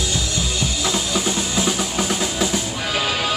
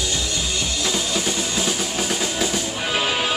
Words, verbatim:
(no speech)